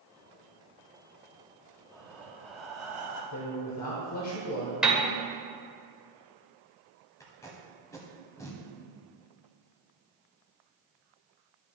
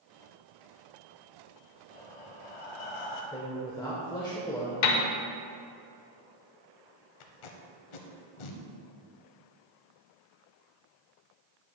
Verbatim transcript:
They were without flesh or blood,